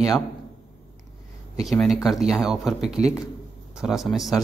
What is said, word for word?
आप देखिए मैंने कर दिया है ऑफ़र पे क्लिक। थोड़ा सा मैं सर्च